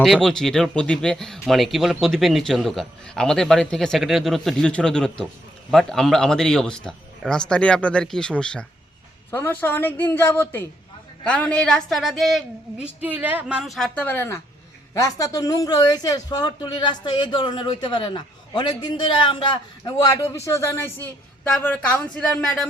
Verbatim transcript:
এই বলছি এটা প্রদীপে মানে কি বলে প্রদীপের নিচে অন্ধকার। আমাদের বাড়ি থেকে সেক্রেটারির দূরত্ব ঢিলছড়া দূরত্ব, বাট আমরা আমাদের এই অবস্থা। রাস্তা নিয়ে আপনাদের কি সমস্যা? সমস্যা অনেক দিন যাবতে, কারণ এই রাস্তাটা দিয়ে বৃষ্টি হইলে মানুষ হাঁটতে পারে না। রাস্তা তো নোংরা হয়েছে, শহরতলির রাস্তা এই ধরনের হইতে পারে না। অনেক দিন ধরে আমরা ওয়ার্ড অফিসেও জানাইছি, তারপরে কাউন্সিলর ম্যাডাম